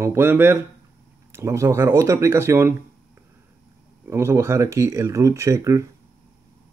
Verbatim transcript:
Como pueden ver, vamos a bajar otra aplicación. Vamos a bajar aquí el Root Checker.